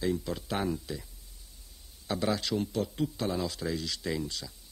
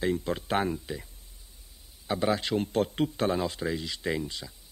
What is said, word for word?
è importante, abbraccia un po' tutta la nostra esistenza.